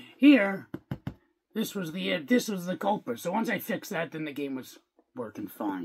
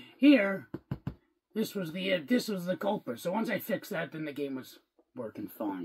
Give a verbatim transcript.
Here, this was the this was the culprit. So once I fixed that, then the game was working fine.